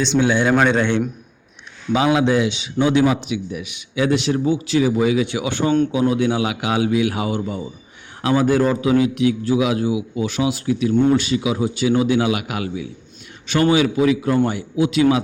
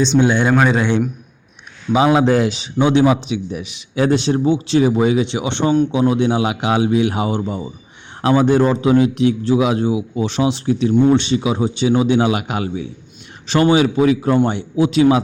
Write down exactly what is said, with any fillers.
বিসমিল্লাহিররহমানিররহিম। বাংলাদেশ নদীমাতৃক দেশ। এদেশের বুক চিরে বয়ে গেছে অসংখ্য নদী নালা, খাল, বিল, হাওর বাউর। আমাদের অর্থনৈতিক, যোগাযোগ ও সংস্কৃতির মূল শিকড় হচ্ছে নদী নালা, খাল, বিল। সময়ের পরিক্রমায় অতিমাত্রা